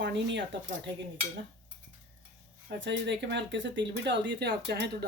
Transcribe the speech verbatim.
पानी नहीं आता पराठे के नीचे ना। अच्छा जी देखिए मैं हल्के से तिल भी डाल दिए थे, आप चाहें तो